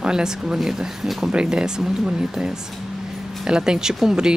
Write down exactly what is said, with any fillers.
Olha essa que bonita. Eu comprei dessa, muito bonita essa. Ela tem tipo um brilho.